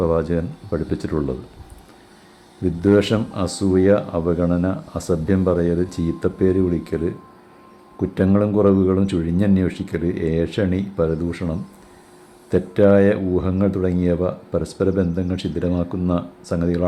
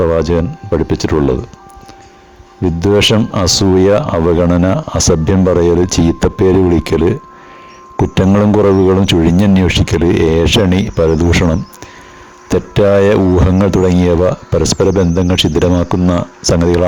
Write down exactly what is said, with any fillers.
പ്രവാചകൻ പഠിപ്പിച്ചിട്ടുള്ളത്. വിദ്വേഷം, അസൂയ, അവഗണന, അസഭ്യം പറയൽ, ചീത്തപ്പേര് വിളിക്കൽ, കുറ്റങ്ങളും കുറവുകളും ചുഴിഞ്ഞന്വേഷിക്കൽ, ഏഷണി, പരദൂഷണം, തെറ്റായ ഊഹങ്ങൾ തുടങ്ങിയവ പരസ്പര ബന്ധങ്ങൾ ഛിദ്രമാക്കുന്ന സംഗതികളാണ്.